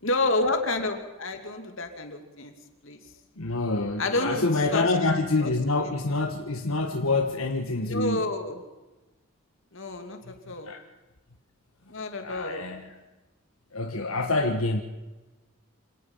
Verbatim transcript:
No, what kind of I don't do that kind of things, please. No, I don't uh, so do my such eternal things gratitude is not is not is not worth anything to you. no, no, not at all. Not at Uh, all. okay, after the game.